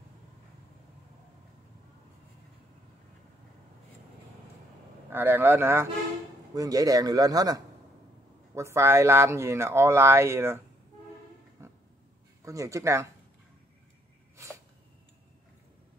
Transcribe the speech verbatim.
À, đèn lên nè, nguyên dãy đèn đều lên hết nè, wifi, LAN gì nè, online gì nè, có nhiều chức năng.